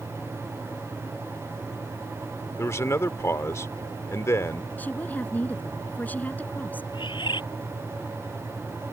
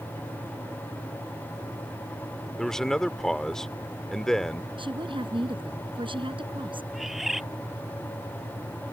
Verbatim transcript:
There was another pause, and then... She would have need of them, for she had to cross.